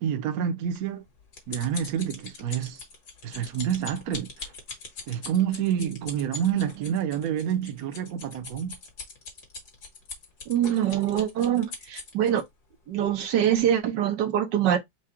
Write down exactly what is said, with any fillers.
Y esta franquicia, déjame decirte que esto es, esto es un desastre. Es como si comiéramos en la esquina allá donde venden chichurria con patacón. No, bueno, no sé si de pronto por tu mal